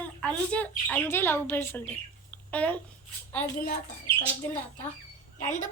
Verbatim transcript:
അഞ്ച് അഞ്ച് love birds ഉണ്ട്. അതിനകത്ത് കളത്തിൻ്റെ അകത്ത രണ്ട്